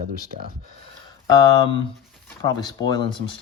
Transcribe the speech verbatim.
other stuff. Um, probably spoiling some stuff.